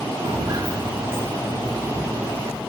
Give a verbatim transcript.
(no speech)